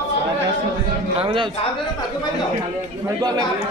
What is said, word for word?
ଆମେ ଯାଉଛୁ।